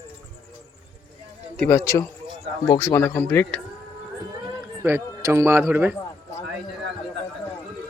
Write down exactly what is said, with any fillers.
দেখতে পাচ্ছ বক্স বাঁধা কমপ্লিট, চং বাঁধা ধরবে।